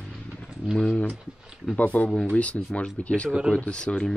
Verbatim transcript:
Мы попробуем выяснить, может быть, есть какой-то современный